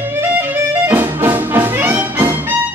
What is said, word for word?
(no speech)